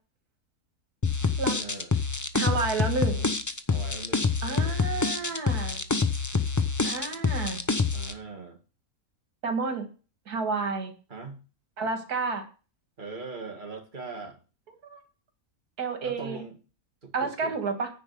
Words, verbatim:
ฮาวายแล้วหนึ่งอ่าอ่าแซลมอนฮาวายฮะ阿拉斯ก้าเออ阿拉斯ก้าเอลเอแล้วตกลงถูกอาลาสก้าถูกแล้วปะ